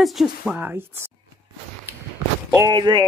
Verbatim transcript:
Let's just wait. All right.